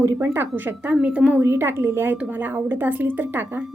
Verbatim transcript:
मोहरी पण टाकू शकता. मी तर मोहरी टाकलेली आहे, तुम्हाला आवडत असली तर टाका.